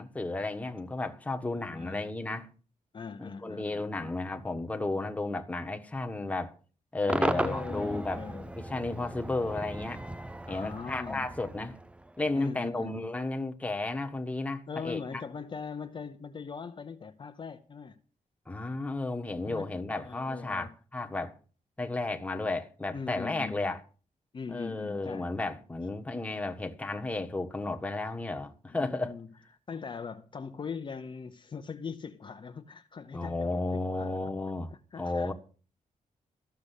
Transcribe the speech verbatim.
หนังสืออะไรเงี้ยผมก็แบบชอบดูหนังอะไรอย่างนี้นะเออเออคนดีดูหนังไหมครับผมก็ดูนะดูแบบหนังแอคชั่นแบบเออเนี่ยแบบลองดูแบบ Mission Impossible อะไรเงี้ยเห็นมันภาคล่าสุดนะเล่นตั้งแต่หนุ่มมันยันแก่นะคนดีนะเอพระเออกเหมือนนะกับมันจะมันจะมันจะย้อนไปตั้งแต่ภาคแรกใช่ไหมอ๋อเออผมเห็นอใช่ไหมยู่เห็นแบบเออเขาเอาเออฉากภาคแบบแรกๆมาด้วยแบบอืมแต่แรอืมอืมกเลยอ่ะอืมเอออืมอืมใช่เหมือนแบบเหมือนเป็นไงแบบเหตุการณ์พระเอกถูกกำหนดไว้แล้วงี้เหรอ อืมตั้งแต่แบบทำครุยยังสักยี่สิบกว่าแล้วคนนี้โอ้น่าจะหกสิบกว่าแล้ว โอ้